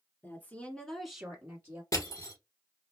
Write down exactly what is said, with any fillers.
That's the end of those short-necked yuppies.